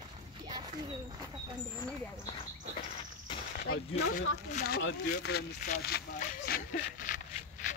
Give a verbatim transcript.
One day and maybe I will. Like, no talking though. I'll do it, but I'm just talking about it.